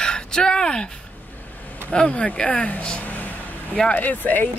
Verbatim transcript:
Drive. Oh my gosh. Y'all, it's eighty.